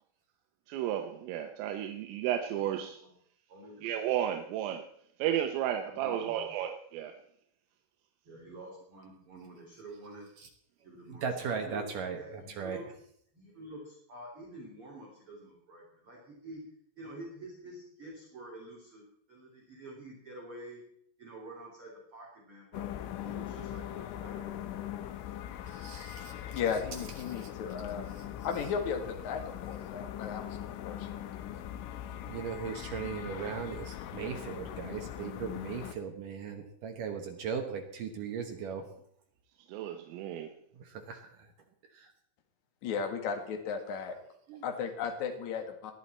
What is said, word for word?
Two of them. Yeah, Ty, you, you got yours. Yeah, one, one. Fabian's right. I thought it was only one. Yeah. Yeah, he lost one, one when they should have won it. That's right. That's right. That's right. He even looks uh, even in warm-ups. He doesn't look right, man. Like he, he you know, his, his his gifts were elusive. You know, he'd get away. You know, run outside the pocket, man. But he was just like, yeah, he, he needs to. Uh, I mean, he'll be a good backup quarterback, but that was the question. You know who's turning it around is Mayfield, guys. Baker Mayfield, man. That guy was a joke like two, three years ago. Still is me. Yeah, we got to get that back. I think I think we had to